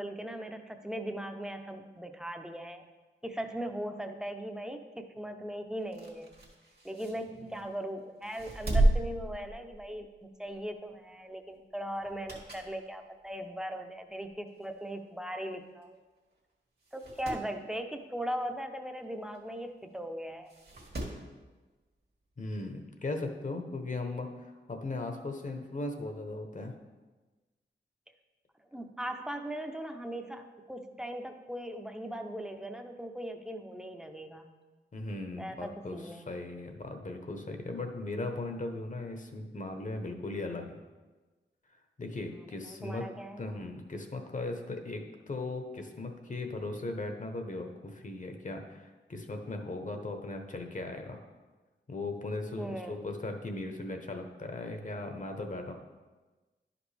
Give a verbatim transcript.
बोल के ना मेरा सच में दिमाग में ऐसा बिठा दिया है कि सच में हो सकता है कि भाई किस्मत में ही नहीं है। लेकिन मैं क्या करूँ, है अंदर से भी वो है ना कि भाई चाहिए तो है, लेकिन थोड़ा और मेहनत कर ले, क्या पता इस बार हो जाए, तेरी किस्मत में इस बार ही लिखा हो। तो कह सकते हैं कि थोड़ा बहुत ऐसे मेरे दिमाग में ये फिट हो गया है। हम्म कह सकते हो, क्योंकि हम अपने आसपास से इन्फ्लुएंस बहुत ज़्यादा होता है। आसपास में ना जो ना हमेशा कुछ टाइम तक कोई वही बात बोलेगा ना तो तुमको यकीन होने ही लगेगा। तो हम्म ऐसा बात तो तो सीन है। सही है, बात बिल्कुल सही है, बट मेरा पॉइंट ऑफ व्यू ना इस मामले में बिल्कुल ही अलग है। देखिए, हाँ बताओ तुम्हारा क्या किस्मत है। हम्म, किस्मत का इस तो एक तो किस्मत के भरोसे बैठना तो बेवकूफ़ी है क्या। किस्मत में होगा तो अपने आप चल के आएगा। वो पुणे सु- हम्म। सुपरस्टार की म्यूजिक में अच्छा लगता है क्या, मैं तो बैठा हूँ।